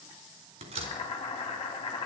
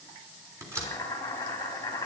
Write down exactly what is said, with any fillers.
(no speech)